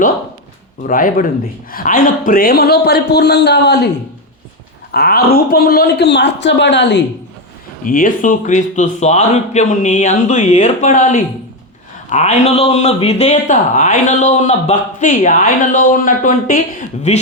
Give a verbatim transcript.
వ్రాయబడింది. ఆయన ప్రేమలో పరిపూర్ణం కావాలి, ఆ రూపంలోనికి మార్చబడాలి. యేసుక్రీస్తు స్వారూప్యము నీ అందు ఏర్పడాలి. ఆయనలో ఉన్న విధేయత, ఆయనలో ఉన్న భక్తి, ఆయనలో ఉన్నటువంటి